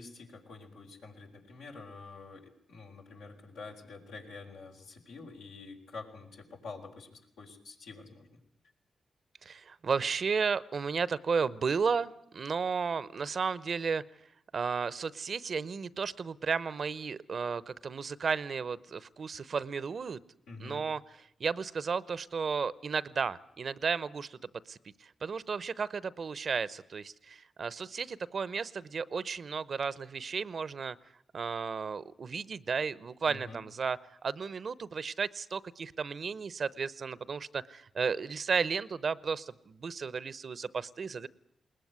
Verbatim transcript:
Привести какой-нибудь конкретный пример, э, ну, например, когда тебя трек реально зацепил и как он тебе попал, допустим, с какой соцсети, возможно? Вообще, у меня такое было, но на самом деле, а, соцсети, они не то чтобы прямо мои, э, как-то музыкальные вот вкусы формируют, Мгм. но я бы сказал то, что иногда, иногда я могу что-то подцепить. Потому что вообще как это получается? То есть, а, соцсети- такое место, где очень много разных вещей можно, а, увидеть, да, и буквально там Мгм. за одну минуту прочитать сто каких-то мнений, соответственно, потому что, э, листая ленту, да, просто быстро пролистываются посты, соответ